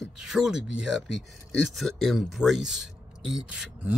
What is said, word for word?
to truly be happy is to embrace each moment.